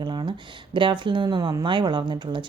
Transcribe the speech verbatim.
ാണ് ഗ്രാഫിൽ നിന്ന് നന്നായി വളർന്നിട്ടുള്ള